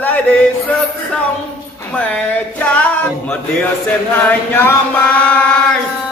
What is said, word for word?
lại đề xuất xong mẹ cha một điều sen hai nhau mai.